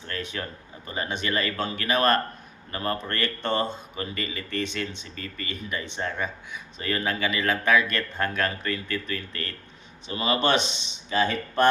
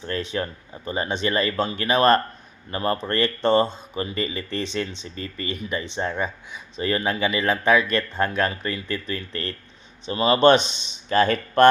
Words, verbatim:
At wala na sila ibang ginawa na mga proyekto kundi litisin si B P Inday Sara. So yun ang kanilang target hanggang twenty twenty-eight. So mga boss, kahit pa